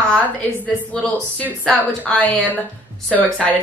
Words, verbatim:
have is this little suit set, which I am so excited